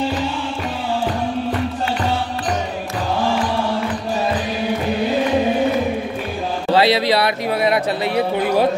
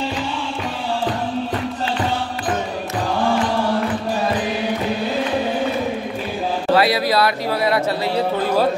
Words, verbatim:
भाई अभी आरती वगैरह चल रही है थोड़ी बहुत,